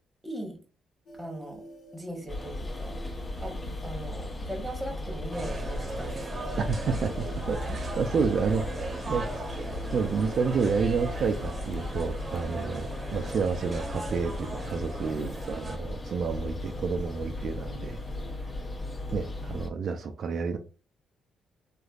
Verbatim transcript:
いいあの人生というか、ああのやり直さなくてもいいような気がしたんです。そうです。あのそうです。実際にやり直したいかっていうと、あのまあ、幸せな家庭というか家族、あの妻もいて子供もいてなんで、ね、あのじゃあそこからやり